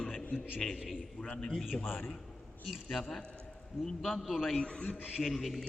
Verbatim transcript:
Üç şerife, buranın mimarı ilk defa bundan dolayı üç şerifeli